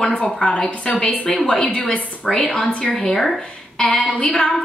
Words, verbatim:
wonderful product. So basically what you do is spray it onto your hair and leave it on